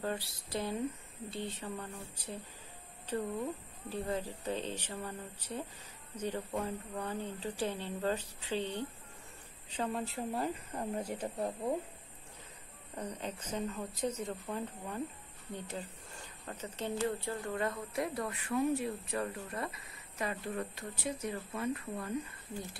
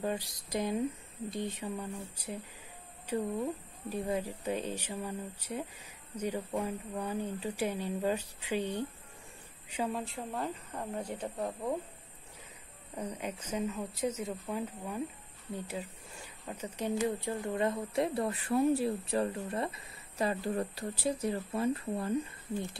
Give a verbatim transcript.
Ten D সমান হচ্ছে two divided by এ সমান হচ্ছে zero point one into ten inverse three সমান সমান আমরা যেটা পাবো এক্সএন হচ্ছে জিরো পয়েন্ট ওয়ান মিটার। অর্থাৎ কেন্দ্রীয় উজ্জ্বল ডোরা হতে দশম যে উজ্জ্বল ডোরা তার দূরত্ব হচ্ছে জিরো পয়েন্ট ওয়ান মিটার।